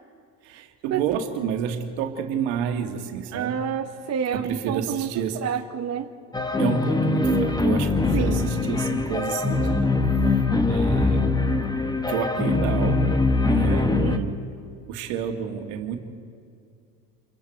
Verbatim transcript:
Eu Mas, gosto, mas acho que toca demais, assim, sabe. ah, sei, é Eu um prefiro ponto muito assistir, assim fraco, né? é um ponto muito fraco. Eu acho que eu prefiro Sim. assistir, assim, coisa assim que, eh, que eu aprenda algo, né. Uhum. O Sheldon é muito